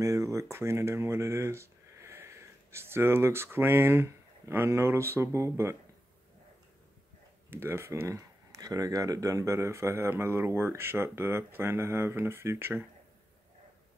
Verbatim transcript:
Made it look cleaner than what it is. Still looks clean, unnoticeable, but definitely could have got it done better if I had my little workshop that I plan to have in the future.